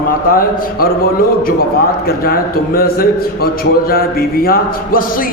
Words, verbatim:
आता है और वो लोग जो वफात कर जाएं तुम में से और छोड़ जाएं बीवियां वसी